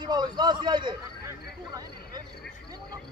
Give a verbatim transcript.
Malo, izlazi, ajde!